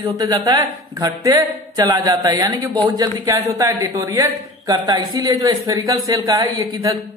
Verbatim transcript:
होते जाता है, घटते चला जाता है, यानी कि बहुत जल्दी क्या होता है, डिटोरिएट करता है। इसीलिए जो स्फेरिकल सेल का है ये किधर